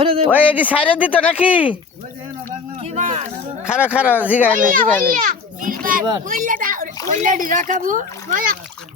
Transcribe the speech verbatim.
ওই এটি সাইরে দিত নাকি খারাপ খারাপ জিগাইলে জিগাইলে